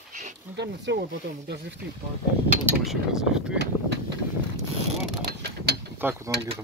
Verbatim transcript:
Ну там целый потом газлифты. Потом еще газлифты. Вот так вот он где-то